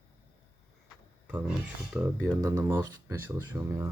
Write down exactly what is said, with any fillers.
Pardon, şurada bir yandan da mouse tutmaya çalışıyorum ya.